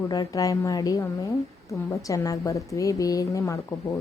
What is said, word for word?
ಕೂಡ ಟ್ರೈ ಮಾಡಿ ಒಮ್ಮೆ ತುಂಬ ಚೆನ್ನಾಗಿ ಬರುತ್ತವೆ ಬೇಗನೆ ಮಾಡ್ಕೋಬಹುದು.